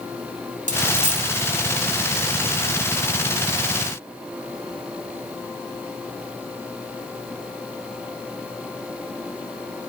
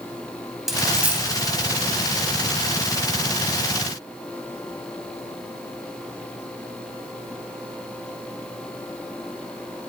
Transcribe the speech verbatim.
(no speech)